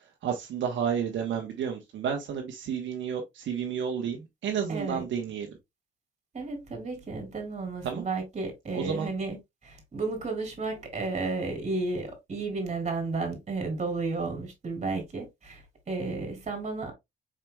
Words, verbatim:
Aslında hayır demem, biliyor musun? Ben sana bir C V'ni yo- C V'mi yollayayım. En Evet. azından deneyelim. Evet, tabii ki, neden olmasın? Tamam? Belki O e, zaman hani bunu konuşmak e, iyi iyi bir nedenden e, dolayı olmuştur belki. E, sen bana